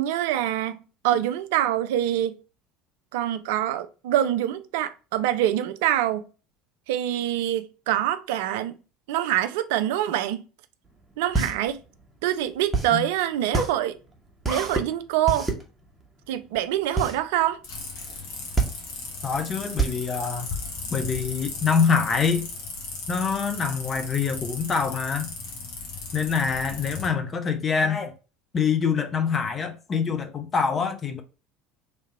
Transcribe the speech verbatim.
Như là ở Vũng Tàu thì còn có gần Vũng Tàu, ở Bà Rịa Vũng Tàu thì có cả Nông Hải Phước Tỉnh đúng không bạn? Nông Hải, tôi thì biết tới ờ, lễ hội lễ hội Vinco. Thì bạn biết lễ hội đó không? Có chứ, bởi vì ờ, bởi vì Nam Hải nó nằm ngoài rìa của Vũng Tàu mà, nên là nếu mà mình có thời gian đi du lịch Nam Hải á, đi du lịch Vũng Tàu á, thì